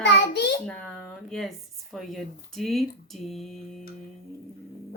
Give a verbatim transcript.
Daddy? Now, yes, it's for your D D.